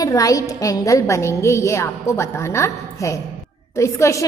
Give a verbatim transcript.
Right angle बनेंगे, ये आपको बताना है। तो इस क्वेश्चन